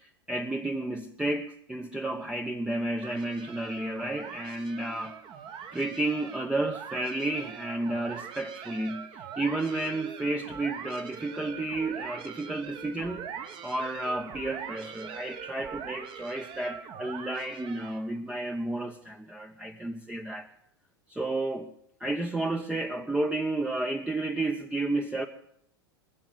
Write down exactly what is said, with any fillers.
admitting mistakes instead of hiding them, as I mentioned earlier, right? And uh, treating others fairly and uh, respectfully, even when faced with uh, difficulty, uh, difficult decision or uh, peer pressure. I try to make choice that align uh, with my moral standard. I can say that. So I just want to say, uploading uh, integrity is give me self